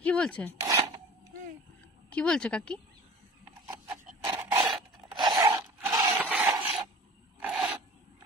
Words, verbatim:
কি বলছে কি বলছে কাকি?